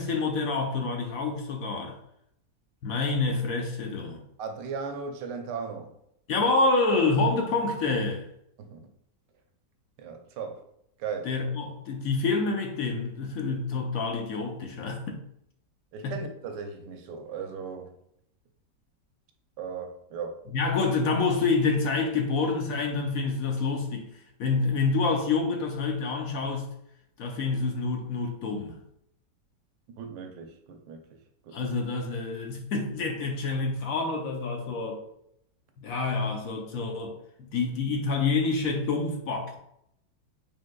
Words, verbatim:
Moderator war ich auch sogar. Meine Fresse, du. Adriano Celentano. Jawohl, hundert Punkte. Ja, top. Geil. Der, die Filme mit dem, das ist total idiotisch. Ich kenne ihn tatsächlich nicht so. Also, äh, ja. Ja gut, da musst du in der Zeit geboren sein, dann findest du das lustig. Wenn, wenn du als Junge das heute anschaust, da findest du es nur, nur dumm. Gut möglich, gut möglich. Gut. Also das, äh, der Celentano, das war so, ja, ja, so, so die, die italienische Dumpfback.